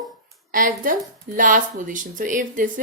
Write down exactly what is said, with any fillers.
at the last position. So if this